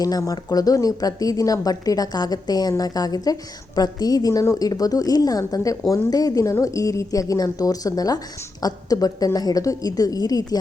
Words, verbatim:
ಏನ ಮಾಡ್ಕೊಳ್ಳೋದು. ನೀವು ಪ್ರತಿದಿನ ಬಟ್ಟೆ ಇಡೋಕ್ಕಾಗತ್ತೆ ಅನ್ನೋಕ್ಕಾಗಿದ್ರೆ ಪ್ರತಿದಿನವೂ ಇಡ್ಬೋದು. ಇಲ್ಲ ಅಂತಂದರೆ ಒಂದೇ ದಿನವೂ ಈ ರೀತಿಯಾಗಿ ನಾನು ತೋರಿಸೋದ್ನಲ್ಲ ಹತ್ತು ಬಟ್ಟೆನ ಇಡೋದು, ಇದು ಈ ರೀತಿಯಾಗಿ